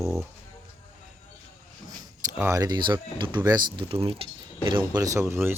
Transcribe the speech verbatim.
আর এদিকে সব দুটো ব্যাস দুটো মিট এরকম করে সব রয়েছে।